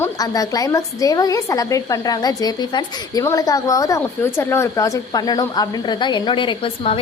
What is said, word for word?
அந்த climax டேவையே celebrate பண்ணுறாங்க JP fans. இவங்களுக்காகவாவது அவங்க ஃப்யூச்சரில் ஒரு ப்ராஜெக்ட் பண்ணணும் அப்படின்றது தான் என்னுடைய ரெக்வஸ்ட்மாவே